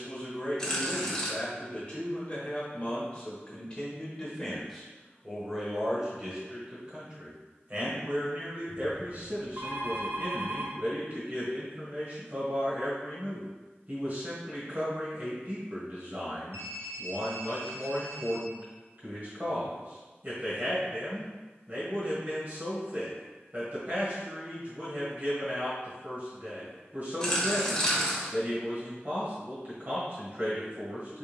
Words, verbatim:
was a great relief after the two and a half months of continued defense over a large district of country, and where nearly every citizen was an enemy ready to give information of our every move. He was simply covering a deeper design, one much more important to his cause. If they had been, they would have been so thick that the pasturage would have given out the first day. Were so thick that it was impossible to concentrate a force to